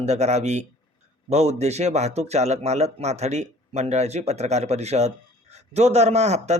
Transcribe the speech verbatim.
बंद करावी। बहुउद्देशीय वाहतूक चालक मालक माथाडी मंडळाची पत्रकार परिषद। जो दरमहा हप्ता